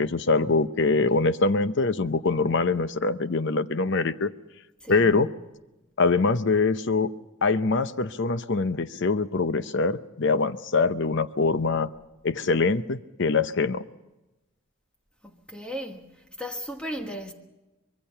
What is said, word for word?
Eso es algo que honestamente es un poco normal en nuestra región de Latinoamérica, sí. Pero además de eso, hay más personas con el deseo de progresar, de avanzar de una forma excelente que las que no. Ok, está súper interesante.